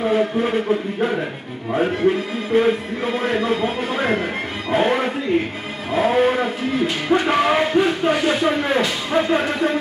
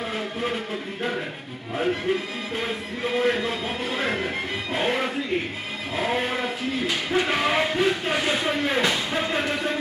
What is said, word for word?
Acuerdo con Villar, al circuito estilo Moreno, vamos a ver, ahora sí, ahora sí, ¡cuenta! ¡Puesta! ¡Ya salió! ¡Hasta